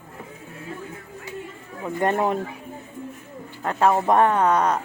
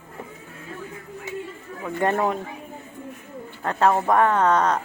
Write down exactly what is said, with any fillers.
Pag ganon. At ako ba,